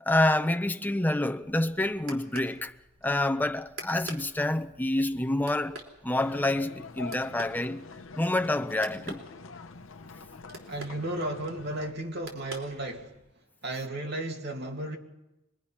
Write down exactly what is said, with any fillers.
uh, maybe still alone, the spell would break. Uh, but as it stands, he is immortalized in the fragile moment of gratitude. And you know, Raghavan, when I think of my own life, I realize the memory